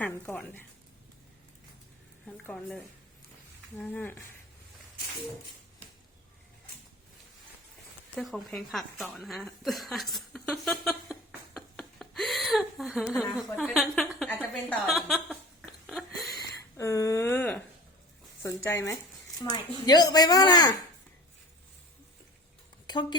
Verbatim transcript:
หั่นก่อนหั่นก่อนเลยอ่าเจ้าของเพลงผักต่อนะฮะอาจจะเป็นต่อเออสนใจไหมไม่เยอะไปบ้างนะเขากิน